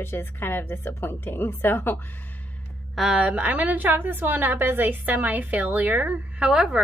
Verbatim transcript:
which is kind of disappointing. So um, I'm going to chalk this one up as a semi-failure. However,